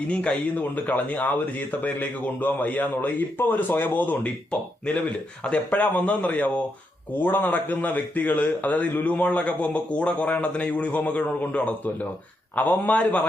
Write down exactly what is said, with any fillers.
ഇനിയും കയ്യിൽ നിന്ന് കൊണ്ട് കളഞ്ഞ് ആ ഒരു ചീത്തപ്പേരിലേക്ക് കൊണ്ടുപോകാൻ വയ്യ എന്നുള്ളത് ഇപ്പം ഒരു സ്വയബോധമുണ്ട്. ഇപ്പം നിലവിൽ അത് എപ്പോഴാണ് വന്നതെന്നറിയാവോ? കൂടെ നടക്കുന്ന വ്യക്തികൾ, അതായത് ലുലു മാളിലൊക്കെ പോകുമ്പോൾ കൂടെ കുറെ എണ്ണത്തിന് യൂണിഫോം ഒക്കെ കൊണ്ട് നടത്തുമല്ലോ, അവന്മാര്